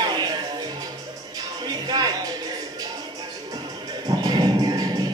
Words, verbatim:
Free guy.